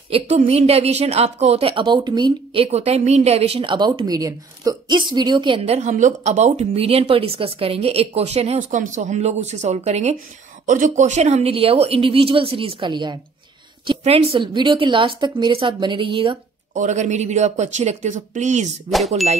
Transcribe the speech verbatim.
एक तो mean deviation आपका होता है अबाउट मीन, एक होता है मीन डेविएशन अबाउट मीडियन। तो इस वीडियो के अंदर हम लोग अबाउट मीडियन पर डिस्कस करेंगे। एक क्वेश्चन है उसको हम हम लोग उससे सॉल्व करेंगे, और जो क्वेश्चन हमने लिया है वो इंडिविजुअल सीरीज का लिया है। ठीक फ्रेंड्स, वीडियो के लास्ट तक मेरे साथ बने रहिएगा, और अगर मेरी वीडियो आपको अच्छी लगती है तो प्लीज वीडियो को लाइक